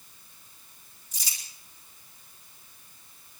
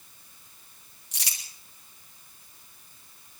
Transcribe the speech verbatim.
(no speech)